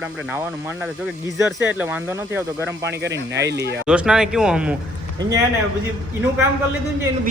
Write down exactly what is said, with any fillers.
આપણે નાવાનું મન નથી, જો કે ગીઝર છે એટલે વાંધો નથી આવતો, ગરમ પાણી કરીને નાઈ લઈએ. જોશનાને કેવું હમું અહીંયા ને બધી એનું કામ કરી લીધું ને એનું